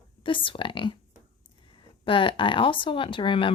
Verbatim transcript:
this way. But I also want to remember